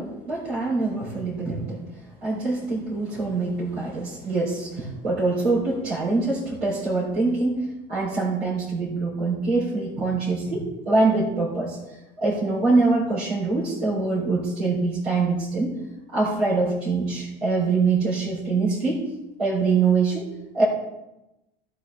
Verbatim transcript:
But I have never fully believed it. I just think rules are made to guide us, yes, but also to challenge us to test our thinking and sometimes to be broken carefully, consciously, and with purpose. If no one ever questioned rules, the world would still be standing still, afraid of change. Every major shift in history, every innovation,